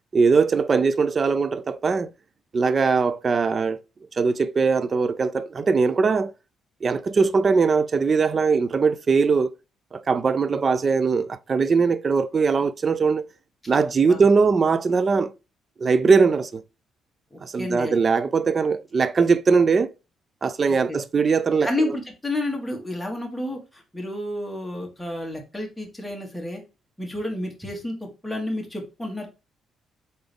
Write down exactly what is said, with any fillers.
ఏదో చిన్న పని చేసుకుంటే చాలనుకుంటారు తప్ప, ఇలాగా ఒక చదువు చెప్పే అంత వరకెళ్తారు. అంటే నేను కూడా వెనక్కి చూసుకుంటే నేను చదివేది అసల ఇంటర్మీడియేట్ ఫెయిలు. ఆహ్, కంపార్ట్మెంట్‌లో పాసయ్యాను. అక్కడి నుంచి నేను ఇక్కడి వరకు ఎలా వచ్చానో చూడండి. నా జీవితంలో మార్చిందల్లా లైబ్రరీ అండి అసలు. అసలు ఓకే ద అండి. అది లేకపోతే కనుక లెక్కలు చెప్తానండి. అసలు ఓకే. ఎంత స్పీడ్ చేస్తానో కానీ లెక్కలు. ఇప్పుడు చెప్తున్నానండి ఇప్పుడు ఇలా ఉన్నప్పుడు మీరు ఒక లెక్కల టీచర్ అయినా సరే, మీరు చూడండి మీరు చేసిన తప్పులన్నీ మీరు చెప్పుకుంటున్నారు.